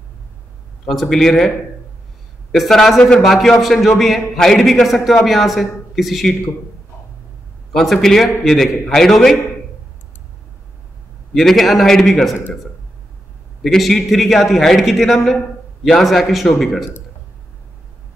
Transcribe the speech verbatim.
Concept clear है? इस तरह से फिर बाकी ऑप्शन जो भी हैं हाइड भी कर सकते हो आप यहां से किसी शीट को। Concept clear? ये देखें हाइड हो गई, ये देखें अनहाइड भी कर सकते हैं सर। देखिए शीट थ्री क्या थी, हाइड की थी ना हमने, यहां से आके शो भी कर सकते हैं।